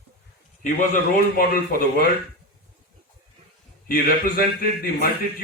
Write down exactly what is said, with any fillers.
He was a role model for the world. He represented the multitude